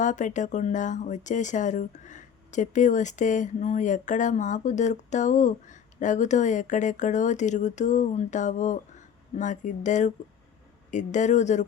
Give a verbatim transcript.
పెట్టకుండా వచ్చేశారు. చెప్పి వస్తే నువ్వు ఎక్కడ మాకు దొరుకుతావు? రఘుతో ఎక్కడెక్కడో తిరుగుతూ ఉంటావో. మాకిద్దరు ఇద్దరూ దొరుకు